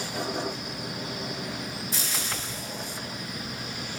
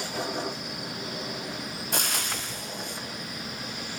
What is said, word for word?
(no speech)